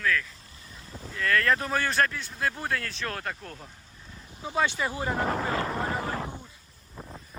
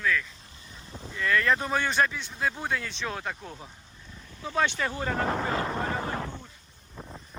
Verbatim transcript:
них. Я думаю, вже більш не буде нічого такого. Ну, бачите, горя наробило, поваляли тут.